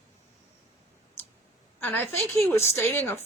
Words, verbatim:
And I think he was stating a